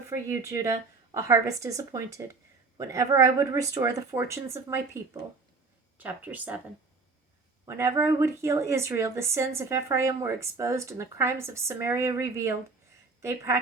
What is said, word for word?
for you, Judah, a harvest is appointed, whenever I would restore the fortunes of my people. Chapter seven. Whenever I would heal Israel, the sins of Ephraim were exposed and the crimes of Samaria revealed. They practiced